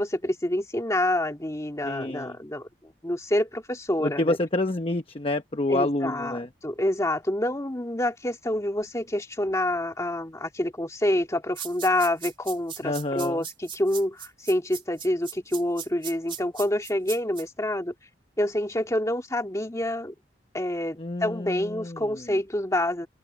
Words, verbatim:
você precisa ensinar ali na na Sim. na no ser Do professora, que né. você transmite, né, para o aluno, né. Exato, exato. Não na questão de você questionar a aquele conceito, aprofundar, ver contras, Aham. prós, que que um cientista diz, o que que o outro diz. Então, quando eu cheguei no mestrado, eu sentia que eu não sabia, eh, tão bem os Hum. conceitos base